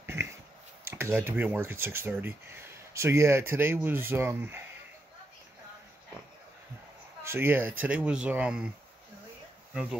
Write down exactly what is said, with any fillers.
because I had to be at work at six thirty. So yeah, today was um. So yeah, today was um.